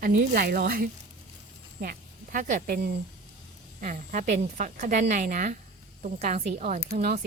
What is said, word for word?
อันนี้หลายร้อยเนี่ยถ้าเกิดเป็นอ่าถ้าเป็นด้านในนะตรงกลางสีอ่อนข้างนอก